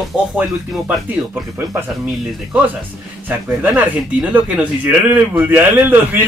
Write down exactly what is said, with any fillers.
Ojo el último partido, porque pueden pasar miles de cosas. ¿Se acuerdan argentinos lo que nos hicieron en el Mundial del dos mil